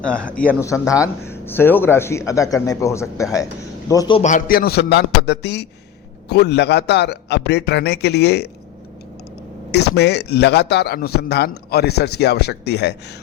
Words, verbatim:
ये अनुसंधान सहयोग राशि अदा करने पर हो सकता है। दोस्तों, भारतीय अनुसंधान पद्धति को लगातार अपडेट रहने के लिए इसमें लगातार अनुसंधान और रिसर्च की आवश्यकता है